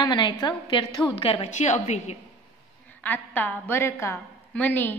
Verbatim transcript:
म्हणायचं व्यर्थ उद्गारवाची अव्यय. आत्ता, बरं का, म्हणे,